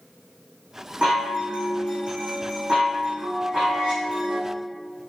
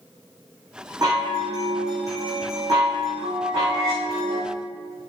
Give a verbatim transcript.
(no speech)